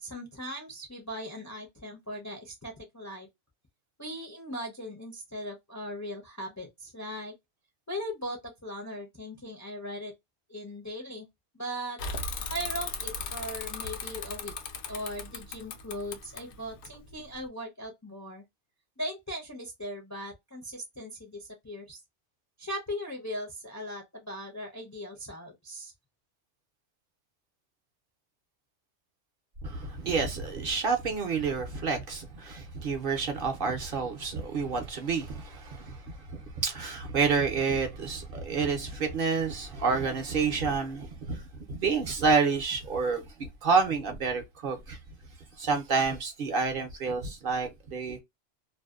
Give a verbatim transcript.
Sometimes we buy an item for the aesthetic life we imagine instead of our real habits. Like when I bought a planner thinking I read it in daily, but I wrote it for maybe a week. Or the gym clothes I bought thinking I work out more. The intention is there, but consistency disappears. Shopping reveals a lot about our ideal selves. Yes, uh, shopping really reflects the version of ourselves we want to be. Whether it's it is fitness, organization, being stylish, or becoming a better cook. Sometimes the item feels like they